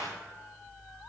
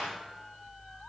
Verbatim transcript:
(no speech)